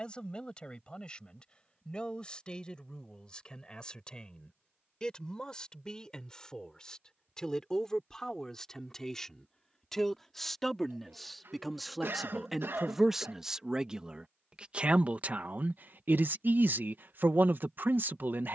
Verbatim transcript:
As a military punishment, no stated rules can ascertain. It must be enforced till it overpowers temptation, till stubbornness becomes flexible and perverseness regular. Campbelltown, it is easy for one of the principal inhabitants